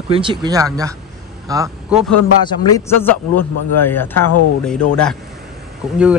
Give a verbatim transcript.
quý anh chị quý nhà hàng nhá. Đó, cốp hơn ba trăm lít rất rộng luôn mọi người, tha hồ để đồ đạc cũng như